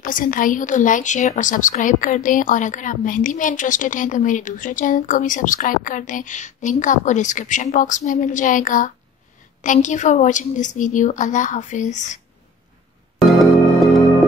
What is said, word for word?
पसंद आई हो तो लाइक शेयर और सब्सक्राइब कर दें, और अगर आप मेहंदी में इंटरेस्टेड हैं तो मेरे दूसरे चैनल को भी सब्सक्राइब कर दें, लिंक आपको डिस्क्रिप्शन बॉक्स में मिल जाएगा। Thank you for watching this video. अल्लाह हाफिज़।